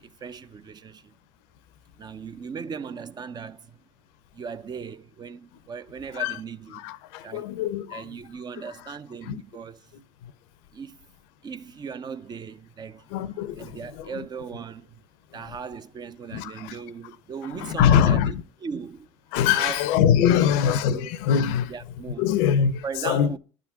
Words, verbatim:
a friendship relationship. Now you, you make them understand that you are there when whe- whenever they need you, right? And you, you understand them because if if you are not there, like like their elder one that has experience more than them, they will, they will meet someone that they feel have more experience than them more. For example,